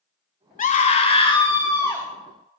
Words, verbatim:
(no speech)